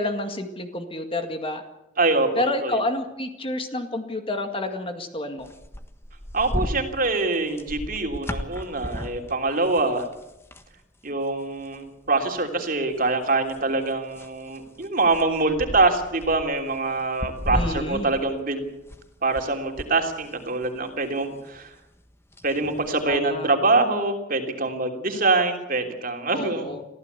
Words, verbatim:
lang ng simpleng computer, 'di ba? Ay, opo, Pero totoo ikaw, 'yan. anong features ng computer ang talagang nagustuhan mo? Ako po siyempre yung G P U unang-una, eh, pangalawa yung processor kasi kayang-kaya niya talagang yung mga mag-multitask, 'di ba? May mga processor po Mm. talagang built para sa multitasking katulad ng puwede mong puwede mong pagsabayan ng trabaho, puwede kang mag-design, puwede kang ano Oo.